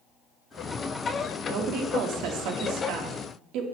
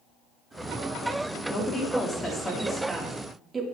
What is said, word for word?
Nobody else has such a staff. It